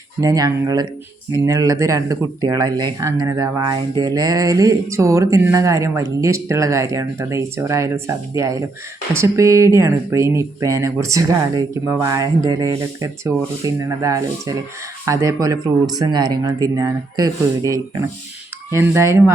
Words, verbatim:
പിന്നെ ഞങ്ങൾ പിന്നുള്ളത് രണ്ട് കുട്ടികളല്ലേ. അങ്ങനെ ഇതാ വാഴൻ്റെ ഇലയിൽ ചോറ് തിന്നുന്ന കാര്യം വലിയ ഇഷ്ടമുള്ള കാര്യമാണ് കേട്ടോ, നെയ്ച്ചോറായാലും സദ്യ ആയാലും. പക്ഷെ പേടിയാണ് ഇപ്പോൾ ഈ നിപ്പേനെ കുറിച്ചൊക്കെ ആലോചിക്കുമ്പോൾ. വാഴൻ്റെ ഇലയിലൊക്കെ ചോറ് തിന്നണത് ആലോചിച്ചാൽ, അതേപോലെ ഫ്രൂട്ട്സും കാര്യങ്ങളും തിന്നാനൊക്കെ പേടിയായിരിക്കണം. എന്തായാലും